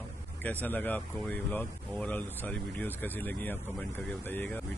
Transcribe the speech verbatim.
कैसा लगा आपको ये व्लॉग, ओवरऑल सारी वीडियोस कैसी लगी आप कमेंट करके बताइएगा।